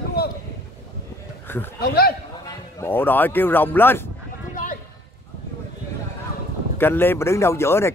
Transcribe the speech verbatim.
Bộ đội kêu rồng lên. Canh Liêm mà đứng đâu giữa này